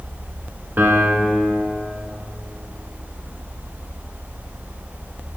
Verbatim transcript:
(no speech)